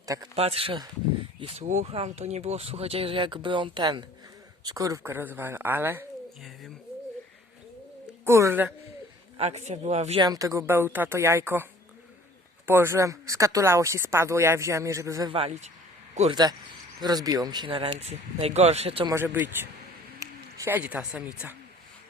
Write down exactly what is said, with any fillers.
Tak patrzę i słucham, to nie było słuchać, że jakby on ten szkorówkę rozwalił, ale nie wiem. Kurde, akcja była, wziąłem tego bełta, to jajko, położyłem, skatulało się, spadło, ja wziąłem je, żeby wywalić. Kurde, rozbiło mi się na ręce. Najgorsze co może być. Siedzi ta samica.